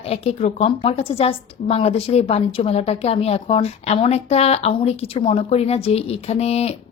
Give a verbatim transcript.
এক এক রকম। আমার কাছে জাস্ট বাংলাদেশের এই বাণিজ্য মেলাটাকে আমি এখন এমন একটা আহামরি কিছু মনে করি না যে এখানে